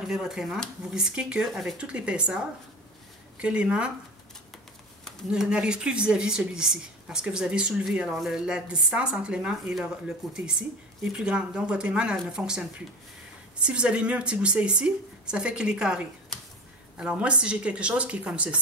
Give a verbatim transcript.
Enlevez votre aimant, vous risquez qu'avec toute l'épaisseur, que l'aimant n'arrive plus vis-à-vis celui-ci, parce que vous avez soulevé. Alors, le, la distance entre l'aimant et le, le côté ici est plus grande, donc votre aimant ne, ne fonctionne plus. Si vous avez mis un petit gousset ici, ça fait qu'il est carré. Alors moi, si j'ai quelque chose qui est comme ceci,